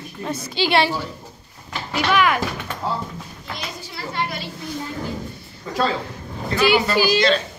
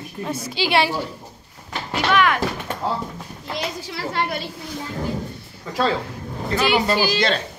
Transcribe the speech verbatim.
Was igen. Rivál! Jézusom, ez már a ritmus. A csajok! Ti van be most, gyere!